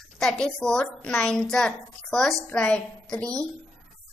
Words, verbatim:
thirty-four nines are first write three,